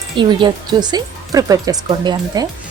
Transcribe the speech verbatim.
ఈ వీడియో చూసి ప్రిపేర్ చేసుకోండి అంతే.